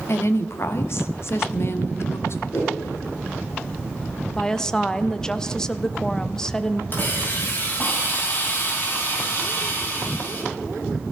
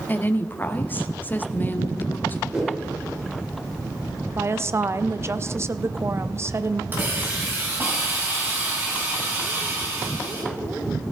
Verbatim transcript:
At any price, says the man with the most. By a sign, the justice of the quorum said in...